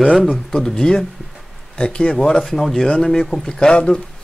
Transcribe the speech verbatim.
todo dia. É que agora, final de ano, é meio complicado